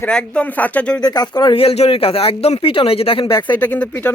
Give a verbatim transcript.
একদম সাচ্চা জরিতে কাজ করা, রিয়েল জরির কাজ, একদম পিটানো। এই যে দেখেন ব্যাক সাইডটা কিন্তু পিটানো।